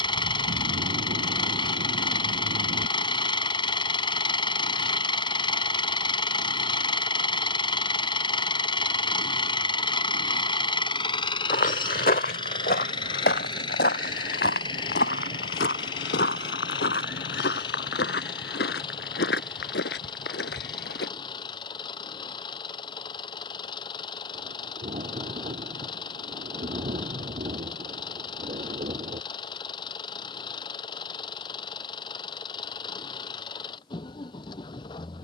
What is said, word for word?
(no speech)